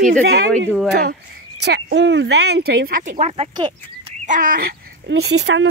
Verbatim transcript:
fido di voi due. C'è un vento, infatti guarda che uh, mi si stanno